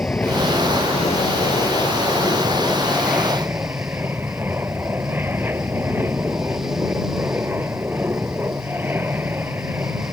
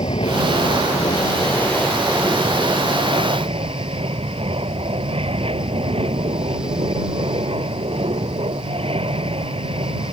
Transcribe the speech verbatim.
(no speech)